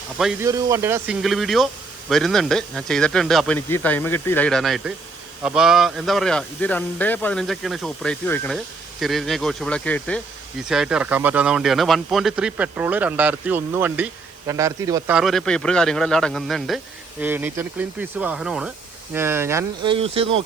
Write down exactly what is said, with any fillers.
അപ്പോൾ ഇതൊരു വണ്ടിയുടെ സിംഗിൾ വീഡിയോ വരുന്നുണ്ട്, ഞാൻ ചെയ്തിട്ടുണ്ട്. അപ്പോൾ എനിക്ക് ടൈം കിട്ടിയില്ല ഇടാനായിട്ട്. അപ്പോൾ എന്താ പറയുക, ഇത് രണ്ട് പതിനഞ്ചൊക്കെയാണ് ഷോപ്പ് റേറ്റ് ചോദിക്കുന്നത്. ചെറിയ നെഗോഷ്യബിളൊക്കെ ആയിട്ട് ഈസി ആയിട്ട് ഇറക്കാൻ പറ്റാവുന്ന വണ്ടിയാണ്. വൺ പോയിൻറ്റ് ത്രീ പെട്രോൾ, രണ്ടായിരത്തി ഒന്ന് വണ്ടി, രണ്ടായിരത്തി ഇരുപത്തി ആറ് വരെ പേപ്പർ കാര്യങ്ങളെല്ലാം അടങ്ങുന്നുണ്ട്. നീറ്റ് ആൻഡ് ക്ലീൻ പീസ് വാഹനമാണ്. ഞാൻ യൂസ് ചെയ്ത് നോക്കി